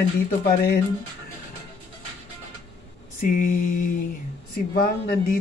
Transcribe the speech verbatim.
Nandito pa rin. Si si Bang nandito.